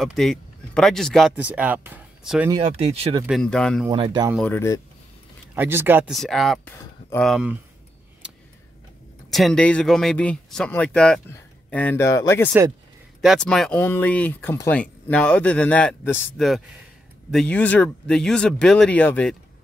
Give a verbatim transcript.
update, but I just got this app, so any updates should have been done when I downloaded it. I just got this app um, ten days ago, maybe, something like that. And uh, like I said, that's my only complaint. Now, other than that, this, the the user the usability of it